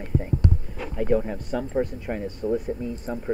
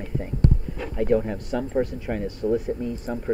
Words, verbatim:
my thing. I don't have some person trying to solicit me, some person